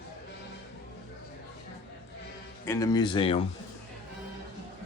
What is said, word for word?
in the museum.